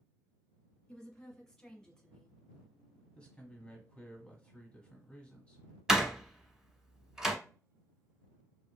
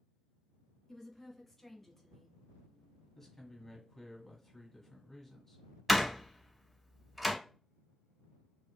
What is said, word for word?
He was a perfect stranger to me. This can be made clear by three different reasons.